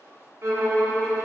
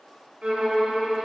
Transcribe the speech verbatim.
(no speech)